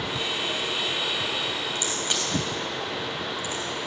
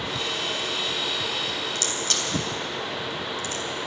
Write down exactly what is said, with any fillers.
(no speech)